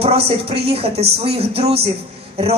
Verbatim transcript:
Просить приїхати своїх друзів.